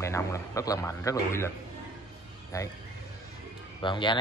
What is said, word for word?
này nông là rất là mạnh, rất là uy lực đấy. Và con giá